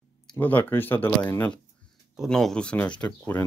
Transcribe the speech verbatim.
Bă, dacă ăștia de la Enel tot n-au vrut să ne ajute cu curent.